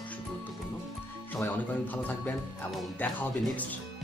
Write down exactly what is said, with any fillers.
গুরুত্বপূর্ণ। সবাই অনেক অনেক ভালো থাকবেন এবং দেখা হবে নেক্সট